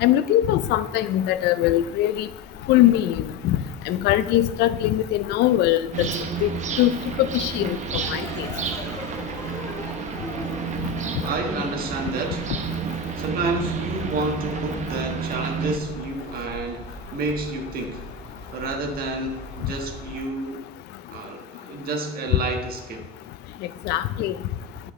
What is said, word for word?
I'm looking for something that uh, will really pull me in. I'm currently struggling with a novel that's a bit too superficial for my taste. I understand that. Sometimes you want a book that challenges you and makes you think, rather than just you, uh, just a light escape. Exactly.